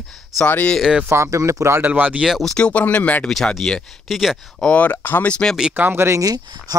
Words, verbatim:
सारे फार्म पे हमने पुराल डलवा दिया है, उसके ऊपर हमने मैट बिछा दी है, ठीक है। और हम इसमें अब एक काम करेंगे,